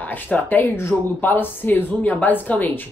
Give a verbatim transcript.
A estratégia de jogo do Palace se resume a basicamente